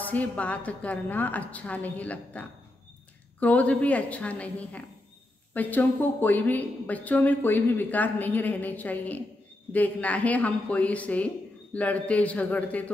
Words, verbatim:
से बात करना अच्छा नहीं लगता, क्रोध भी अच्छा नहीं है। बच्चों को कोई भी बच्चों में कोई भी विकार नहीं रहने चाहिए। देखना है हम कोई से लड़ते झगड़ते तो